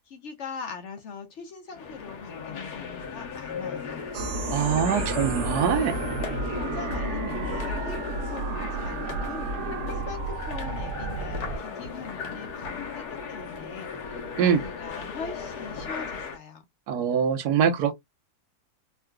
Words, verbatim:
기기가 알아서 최신 상표로 발매될 경우가 많아요. 아, 정말? 공장 알림이나 폐기물서 공지 알림은 스마트폰 앱이나 기기 화면에 바로 뜨기 때문에 응. 관리가 훨씬 쉬워졌어요. 어, 정말 그렇